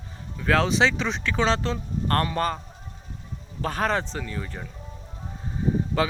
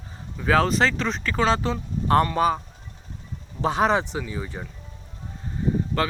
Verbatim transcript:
व्यावसायिक दृष्टिकोनातून आंबा बहाराचं नियोजन बघा.